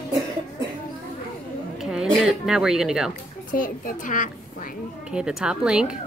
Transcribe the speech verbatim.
Okay, and then now where are you gonna go? To the top one. Okay, the top link.